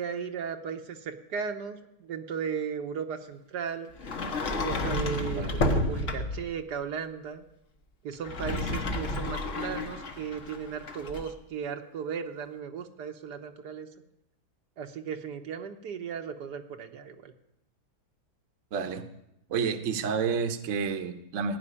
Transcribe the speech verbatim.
a ir a países cercanos dentro de Europa Central, dentro de República Checa, Holanda, que son países que son más planos, que tienen harto bosque, harto verde. A mí me gusta eso, la naturaleza. Así que definitivamente iría a recorrer por allá igual. Vale. Oye, ¿y sabes que la mejor